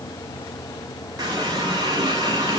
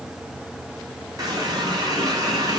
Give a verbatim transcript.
(no speech)